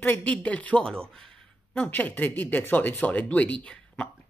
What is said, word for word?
tre D del suolo. Non c'è il tre D del Sole, il Sole è due D, ma